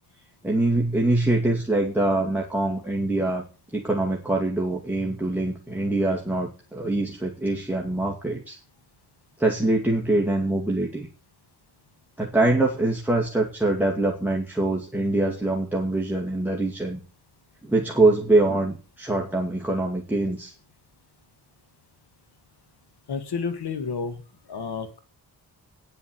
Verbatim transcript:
Any initiatives like the Mekong India Economic Corridor aim to link India's northeast with Asian markets, facilitating trade and mobility. The kind of infrastructure development shows India's long term vision in the region, which goes beyond short term economic gains. Absolutely, bro. Uh,